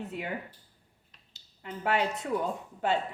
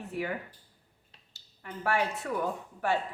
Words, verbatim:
easier and buy a tool, but